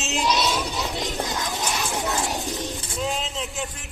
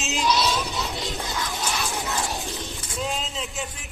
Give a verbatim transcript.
Frene, che